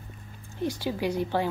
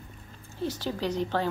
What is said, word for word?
He's too busy playing